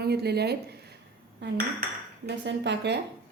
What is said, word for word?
घेतलेले आहेत आणि लसण पाकळ्या